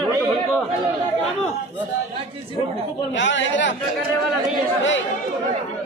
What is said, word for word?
करने वाला नहीं है।